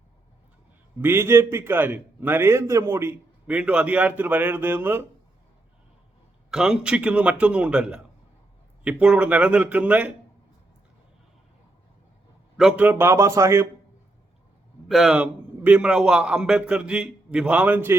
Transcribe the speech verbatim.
B J പിക്കാർ Narendra Modi വീണ്ടും അധികാരത്തിൽ വരരുതെന്ന് കാക്ഷിക്കുന്നത് മറ്റൊന്നും കൊണ്ടല്ല. ഇപ്പോഴിവിടെ നിലനിൽക്കുന്ന ഡോക്ടർ ബാബാ സാഹേബ് ഭീംറാവു അംബേദ്കർജി വിഭാവനം ചെയ്ത